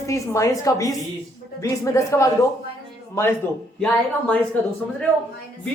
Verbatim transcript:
तीस माइनस का बीस, बीस में दस का भाग दो माइनस दो, यहाँ आएगा माइनस का दो, समझ रहे हो।